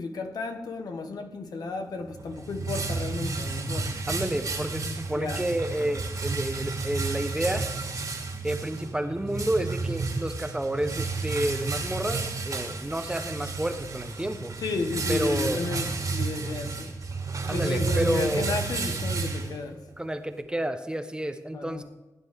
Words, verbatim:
explicar tanto, nomás una pincelada, pero pues tampoco importa realmente, ¿no? Ándale, porque se supone ya. que eh, el, el, el, la idea eh, principal del mundo es de que los cazadores este, de mazmorras eh, no se hacen más fuertes con el tiempo. Sí, sí, pero... Sí, sí, sí. Ándale, pero... Con el que te quedas, sí, así es. Entonces...